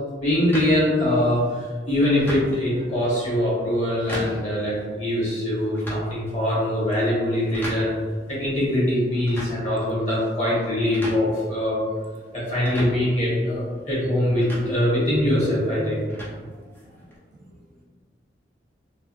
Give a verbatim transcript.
Being real, uh, even if it, it costs you approval and uh, like gives you something far more valuable in return, like integrity, peace, and also the quiet relief of uh, like finally being at uh, at home with uh, within yourself, I think.